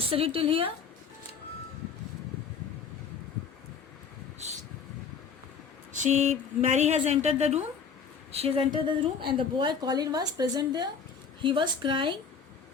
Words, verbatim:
Just a little here. She, Mary has entered the room. She has entered the room and the boy Colin was present there. He was crying